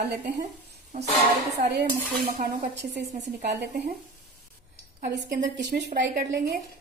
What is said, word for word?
लेते हैं और सारे के सारे मखसूल मखानों को अच्छे से इसमें से निकाल लेते हैं। अब इसके अंदर किशमिश फ्राई कर लेंगे